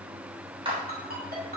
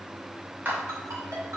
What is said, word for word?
(no speech)